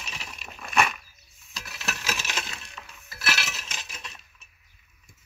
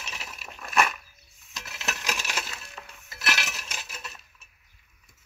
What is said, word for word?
(no speech)